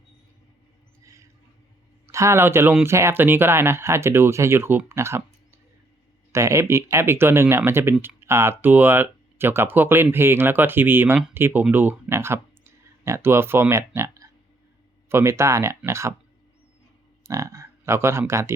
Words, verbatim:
ถ้าเราจะลงแค่แอปตัวนี้ก็ได้นะถ้าจะดูแค่ YouTube นะครับแต่แอปอีกแอปอีกตัวหนึ่งเนี่ยมันจะเป็นอ่าตัวเกี่ยวกับพวกเล่นเพลงแล้วก็ทีวีมั้งที่ผมดูนะครับเนี่ยตัว format เนี่ย formata เนี่ยนะครับอ่าเราก็ทำการติด